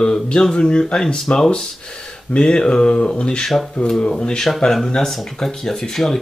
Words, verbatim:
Euh, bienvenue à Innsmouth, mais euh, on, échappe, euh, on échappe à la menace en tout cas qui a fait fuir les